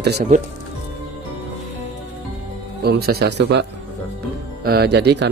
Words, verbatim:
tersebut. Om Swastiastu, Pak. Uh, jadi karena